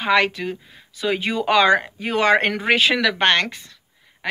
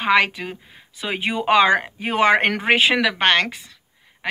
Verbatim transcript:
high too. So you are you are enriching the banks.